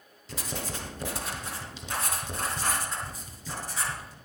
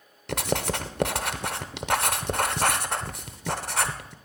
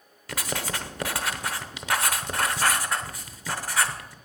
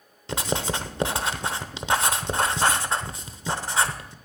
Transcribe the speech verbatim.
(no speech)